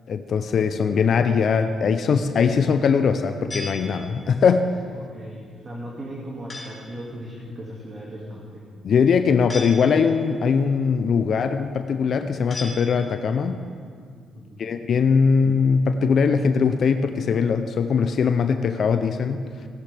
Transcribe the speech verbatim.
Entonces son bien áridas, ahí, son, ahí sí son calurosas porque no hay nada. Ok. O sea, no tienen como atractivo turístico esas ciudades del norte. Yo diría que no, pero igual hay un, hay un lugar en particular que se llama San Pedro de Atacama, Ujú. que es bien particular y a la gente le gusta ir porque se ven los- son como los cielos más despejados, dicen.